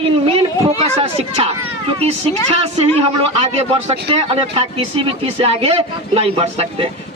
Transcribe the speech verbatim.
इन main focus है शिक्षा, क्योंकि शिक्षा से ही हम लोग आगे बढ़ सकते हैं, अन्यथा किसी भी चीज से आगे नहीं बढ़ सकते।